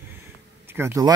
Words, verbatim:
You got the light.